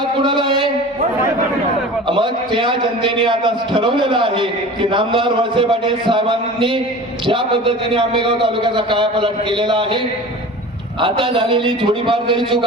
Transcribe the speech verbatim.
कुणाला आहे मग त्या जनतेने आता ठरवलेलं आहे की नामदार वळसे पाटील साहेबांनी ज्या पद्धतीने आंबेगाव तालुक्याचा कायापालट केलेला आहे आता झालेली थोडीफार जरी चूक